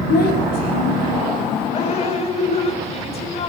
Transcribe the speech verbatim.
Wait.